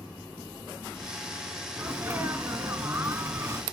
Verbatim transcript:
(no speech)